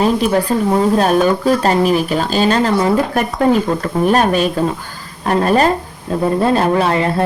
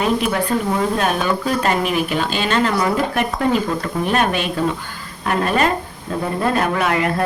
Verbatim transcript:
Ninety percent முழுகிற அளவுக்கு தண்ணி வைக்கலாம். ஏன்னா நம்ம வந்து கட் பண்ணி போட்டுக்கோங்களா வேகணும். அதனால் பாருங்க அவ்வளோ அழகாக